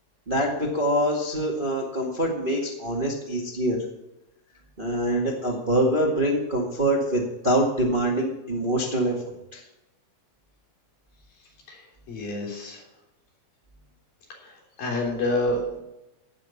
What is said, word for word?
That because uh, comfort makes honest easier, and a burger bring comfort without demanding emotional effort. Yes, and uh,